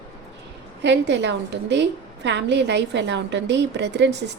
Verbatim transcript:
health ఎలా ఉంటుంది, family life ఎలా ఉంటుంది, బ్రదర్ అండ్ సిస్టర్